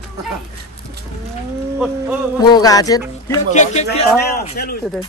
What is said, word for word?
mua gà chết.